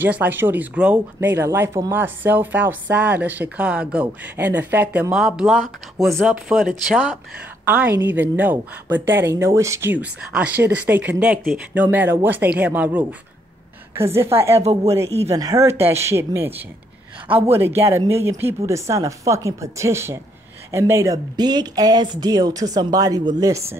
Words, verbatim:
Just like Shorty's Grow made a life for myself outside of Chicago. And the fact that my block was up for the chop, I ain't even know. But that ain't no excuse. I should have stayed connected no matter what state had my roof. Cause if I ever would have even heard that shit mentioned, I would have got a million people to sign a fucking petition and made a big ass deal till somebody would listen.